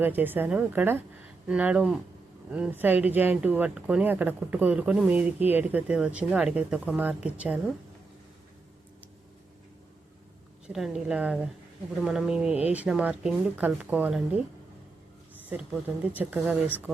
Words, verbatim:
చేశాను. ఇక్కడ నడు సైడ్ జాయింట్ పట్టుకొని అక్కడ కుట్టు కుదులుకొని మీదికి ఎడికైతే వచ్చిందో అడికైతే ఒక మార్క్ ఇచ్చాను. చూడండి ఇలాగా. ఇప్పుడు మనం ఇవి వేసిన మార్కింగ్ కలుపుకోవాలండి, సరిపోతుంది. చక్కగా వేసుకోవాలి.